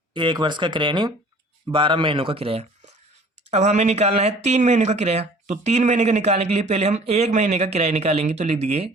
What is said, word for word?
एक वर्ष का किराया नहीं, बारह महीनों का किराया। अब हमें निकालना है तीन महीने का किराया, तो तीन महीने का निकालने के लिए पहले हम एक महीने का किराया निकालेंगे। तो लिख दिए